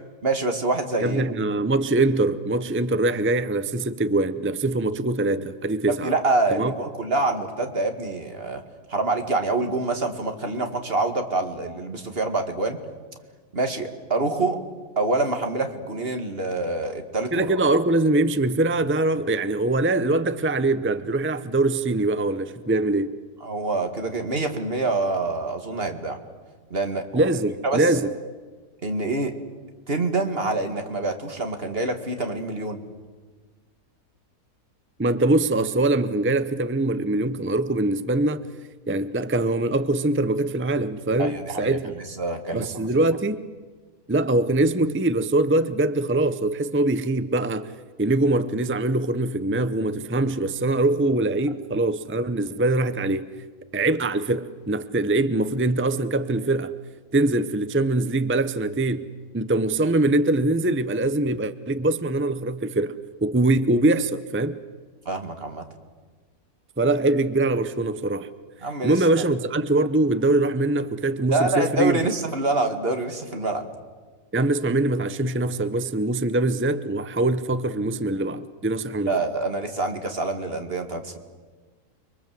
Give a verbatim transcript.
ماشي بس واحد زي يا ابني ايه؟ احنا ماتش انتر ماتش انتر رايح جاي، احنا لابسين ست اجوان، لابسين في ماتشكو ثلاثه، ادي يا ابني تسعه. لا، تمام. الاجوان كلها على المرتده يا ابني، آه، حرام عليك. يعني اول جون مثلا في مات- خلينا في ماتش العوده بتاع ال- اللي لبسته فيه اربع اجوان. ماشي. اروخو اولا محملك الجونين ال- التالت كده كده والرابع. اوروخو لازم يمشي من الفرقه ده، رغ- يعني هو لا، الواد ده كفايه عليه بجد، يروح يلعب في الدوري الصيني بقى ولا شوف بيعمل ايه. هو كده كده مية في المية اظن هيتباع. لان لازم الفكره بس لازم. ان ايه، تندم على انك ما بعتوش لما كان جاي لك فيه ثمانين مليون. ما انت بص، اصل هو لما كان جاي لك فيه ثمانين مليون كان اوروخو بالنسبه لنا يعني، لا كان هو من اقوى سنتر باكات في العالم، ايوه فاهم دي حقيقه، كان ساعتها. لسه كان بس لسه مسك. دلوقتي لا، هو كان اسمه تقيل، بس هو دلوقتي بجد خلاص، هو تحس ان هو بيخيب بقى. انيجو مارتينيز عامل له خرم في دماغه وما تفهمش، بس انا اروخو لعيب خلاص، انا بالنسبه لي راحت عليه. عبء على الفرقه انك ت- لعيب، المفروض انت اصلا كابتن الفرقه، تنزل في الشامبيونز ليج بقالك سنتين، انت مصمم ان انت اللي تنزل، يبقى لازم يبقى ليك بصمه ان انا اللي خرجت الفرقه، وبي- وبيحصل، فاهم. فاهمك عامه. فلا، عبء كبير على برشلونه بصراحه. يا عم المهم يا باشا، ما لسه. تزعلش برضه، الدوري راح منك وطلعت الموسم لا لا، صفري. الدوري لسه في الملعب، الدوري لسه في الملعب. يا عم اسمع مني، ما تعشمش نفسك بس الموسم ده بالذات، وحاول تفكر في الموسم اللي بعده، دي نصيحة من لا اخويا. لا، انا لسه عندي كاس عالم للانديه انت هتكسب.